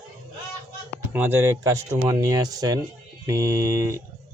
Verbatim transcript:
আমাদের এক কাস্টমার নিয়ে আসছেন,